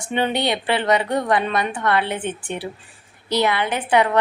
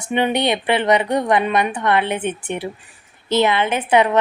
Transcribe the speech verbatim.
First నుండి April వరకు one month holidays ఇచ్చారు. ఈ హాలిడేస్ తర్వాత